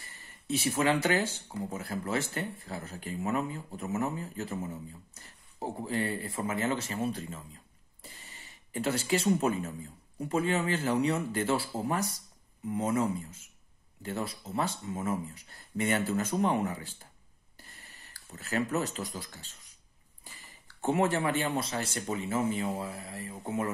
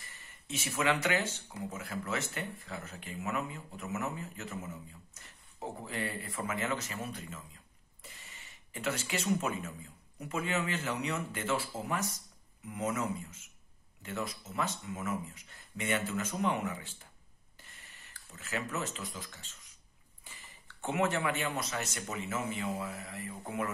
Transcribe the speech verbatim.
Y si fueran tres, como por ejemplo este, fijaros, aquí hay un monomio, otro monomio y otro monomio, eh, formarían lo que se llama un trinomio. Entonces, ¿qué es un polinomio? Un polinomio es la unión de dos o más monomios, de dos o más monomios, mediante una suma o una resta. Por ejemplo, estos dos casos. ¿Cómo llamaríamos a ese polinomio o cómo lo